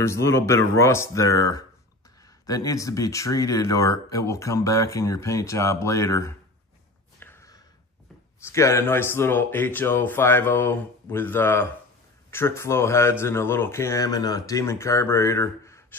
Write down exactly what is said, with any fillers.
There's a little bit of rust there that needs to be treated or it will come back in your paint job later. It's got a nice little H O fifty with uh, trick flow heads and a little cam and a Demon carburetor.